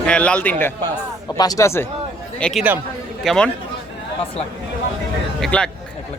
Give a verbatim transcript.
হ্যাঁ লাল তিনটা ও পাঁচটা আছে একই দাম কেমন পাঁচ লাখ এক লাখ